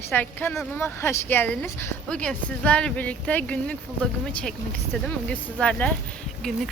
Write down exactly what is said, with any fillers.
Arkadaşlar kanalıma hoş geldiniz. Bugün sizlerle birlikte günlük vlogumu çekmek istedim. Bugün sizlerle günlük